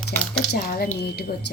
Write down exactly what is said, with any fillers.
చేస్తే చాలా నీట్గా వచ్చేస్తుంది.